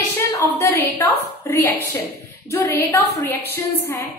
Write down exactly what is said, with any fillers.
of the rate of reaction. जो rate of reactions हैं